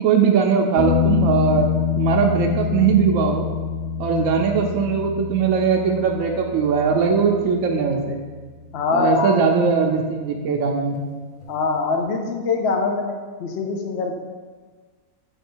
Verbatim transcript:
कोई भी गाने उठा लो तुम और तुम्हारा ब्रेकअप नहीं भी हुआ हो और इस गाने को सुन लो तो तुम्हें लगेगा कि मेरा ब्रेकअप ही हुआ है और लगेगा वो फील करने वैसे। तो हाँ ऐसा जादू है अरिजीत सिंह जी के गानों में। हाँ अरिजीत सिंह के ही गानों में नहीं, किसी भी सिंगर